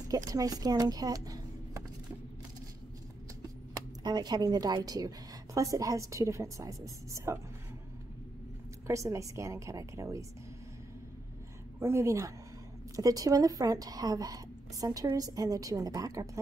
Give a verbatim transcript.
get to my Scan and Cut. I like having the die too. Plus it has two different sizes. So, of course with my Scan and Cut I could always, we're moving on. The two in the front have centers and the two in the back are plain.